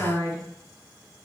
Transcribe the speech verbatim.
side.